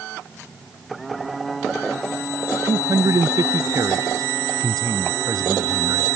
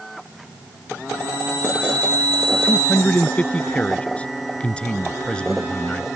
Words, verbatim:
two hundred fifty carats contained the President of the United States.